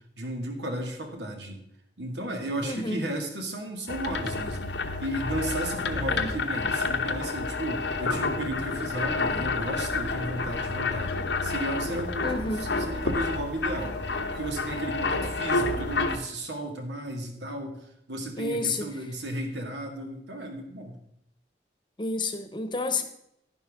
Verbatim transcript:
de um, de um colégio de faculdade. Então, é, eu acho que o que Uhum. resta são, são hobbies mesmo. E dançar esse foi um hobby que, né, se não conhece, tipo, eu tive um período que eu fiz aula, eu gosto, eu tenho vontade de voltar. Seria, seria Uhum. um, talvez um hobby ideal. Porque você tem aquele contato físico, todo mundo se solta mais e tal. Você tem a Isso, questão de ser reiterado. Então, é muito bom. isso. Então, assim.